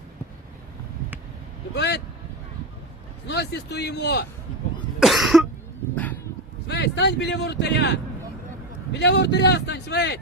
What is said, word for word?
Дебет! Зносі стоїмо! Швець, стань біля воротаря! Біля воротаря стань, Швець!